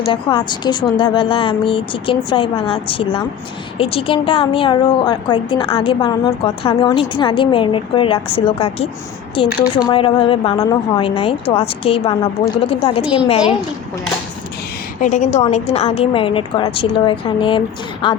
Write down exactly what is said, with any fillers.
দেখো আজকে সন্ধ্যাবেলা আমি চিকেন ফ্রাই বানাচ্ছিলাম। এই চিকেনটা আমি আরও কয়েকদিন আগে বানানোর কথা, আমি অনেক দিন আগে ম্যারিনেট করে রাখছিল কাকি, কিন্তু সময়ের অভাবে বানানো হয় নাই। তো আজকেই বানাবো। এগুলো কিন্তু আগে থেকে ম্যারিনেট করে রাখছি। এটা কিন্তু অনেক দিন আগে ম্যারিনেট করা ছিল। এখানে